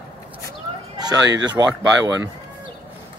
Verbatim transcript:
Shelly, you just walked by one.